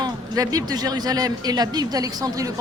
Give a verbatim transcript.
La Bible de Jérusalem et la Bible d'Alexandrie le